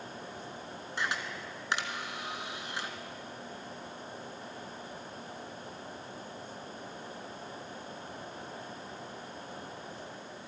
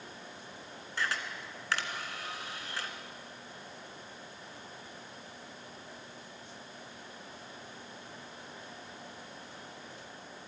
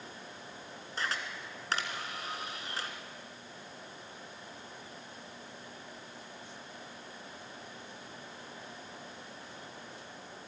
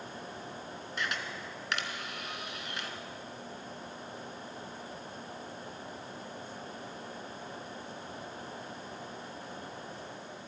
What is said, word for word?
(no speech)